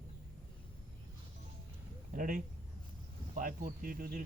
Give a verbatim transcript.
Ready? Five, four, three, two, zero.